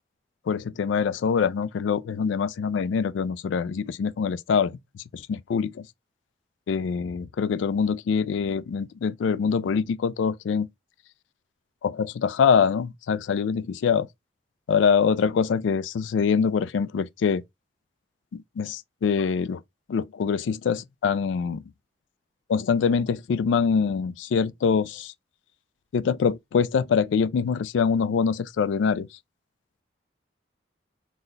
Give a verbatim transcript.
por ese tema de las obras, ¿no? Que es, lo, es donde más se gana dinero, que no sobre las licitaciones con el Estado, las licitaciones públicas. Eh, creo que todo el mundo quiere, dent- dentro del mundo político, todos quieren coger su tajada, ¿no? O sea, salir beneficiados. Ahora, otra cosa que está sucediendo, por ejemplo, es que este, los, los congresistas han, constantemente firman ciertos, ciertas propuestas para que ellos mismos reciban unos bonos extraordinarios.